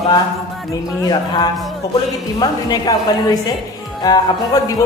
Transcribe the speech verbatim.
মিমি ৰাধা সকলোকে ইমান ধুনীয়াকৈ আঁকোৱালি লৈছে আপোনালোকক দিব